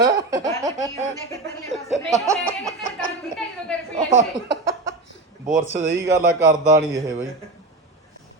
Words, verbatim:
Brush ਸਹੀ ਗੱਲ ਆ, ਕਰਦਾ ਨਹੀਂ ਇਹ ਬਈ।